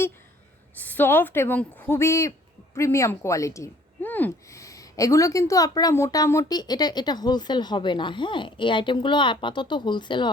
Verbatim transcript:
Soft এবং খুবই premium quality. হুম এগুলো কিন্তু আপনারা মোটামুটি এটা এটা হোলসেল হবে না, হ্যাঁ এই আইটেমগুলো আপাতত হোলসেল